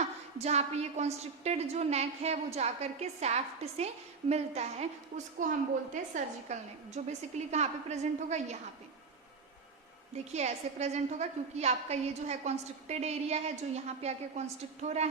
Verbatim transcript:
जहाँ पे ये कॉन्स्ट्रिक्टेड जो नेक है वो जाकर के सैफ्ट से मिलता है, उसको हम बोलते हैं सर्जिकल नेक, जो बेसिकली कहाँ पे प्रेजेंट होगा, यहाँ पे देखिए ऐसे प्रेजेंट होगा, क्योंकि आपका ये जो है कॉन्स्ट्रिक्टेड एरिया है जो यहाँ पे आके कॉन्स्ट्रिक्ट हो रहा है।